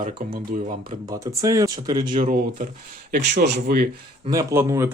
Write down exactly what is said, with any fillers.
Рекомендую вам придбати цей чотири джі роутер. Якщо ж ви не плануєте